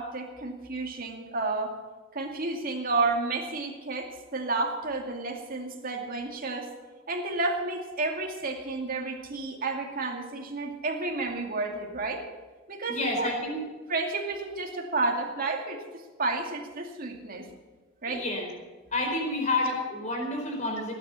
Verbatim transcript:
confusing, uh, confusing or messy kids, the laughter, the lessons, the adventures, and the love makes every second, every tea, every conversation, and every memory worth it, right? Because you Yes, know, I think friendship isn't just a part of life; it's the spice, it's the sweetness, right? yes. I think we had a wonderful conversation